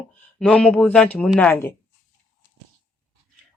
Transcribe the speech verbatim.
n'omubuuza nti munnange